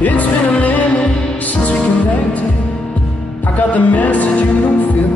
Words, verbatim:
It's been a minute since we connected. I got the message, you don't feel